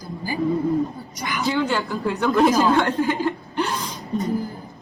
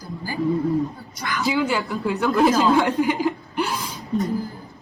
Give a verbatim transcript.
때문에 음, 음. 쫙 지금도 약간 글썽거리는 것 같아. 음. 그